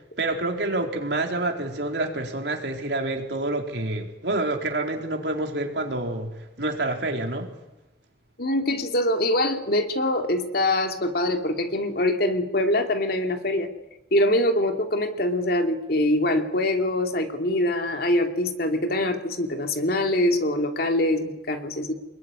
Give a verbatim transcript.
Pero creo que lo que más llama la atención de las personas es ir a ver todo lo que, bueno, lo que realmente no podemos ver cuando no está la feria, ¿no? Mm, qué chistoso. Igual, de hecho, está súper padre porque aquí en- ahorita en Puebla también hay una feria. Y lo mismo como tú comentas, o sea, de que igual juegos, hay comida, hay artistas, de que traen artistas internacionales o locales, mexicanos y así.